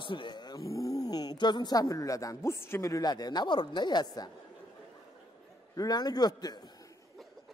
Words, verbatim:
Gözün çəmir lülədən. Buz kimi lülədir. Nə var orada, nə yiyəsən? Lüləni götdü.